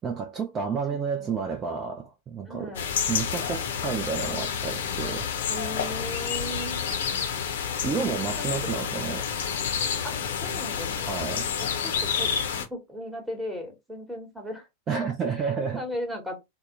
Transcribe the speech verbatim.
なんかちょっと甘めのやつもあれば、なんかめちゃくちゃ高いみたいなのがあったりして、うーん。色もまちまちなんですあ、そうなんですか。よね。私結構、僕苦手で、全然食べら、食べれなかっ